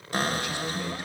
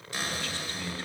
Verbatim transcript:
She's with me.